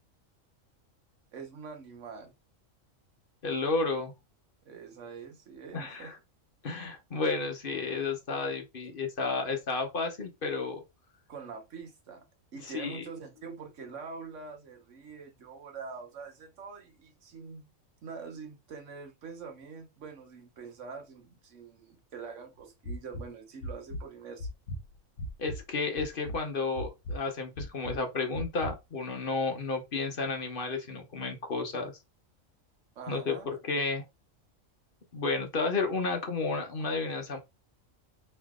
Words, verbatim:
Es un animal. El loro. Esa es, sí es. Bueno, sí, eso estaba difícil, estaba, estaba fácil, pero Con la pista. Y tiene mucho sí, sentido porque él habla, se ríe, llora, o sea, hace todo y, y sin nada, sin tener pensamiento, bueno, sin pensar, sin, sin que le hagan cosquillas, bueno, él sí lo hace por inercia. es que, es que cuando hacen pues como esa pregunta, uno no, no piensa en animales, sino como en cosas. No sé Ajá, por qué. Bueno, te voy a hacer una como una, una adivinanza